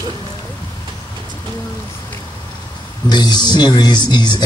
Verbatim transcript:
The series is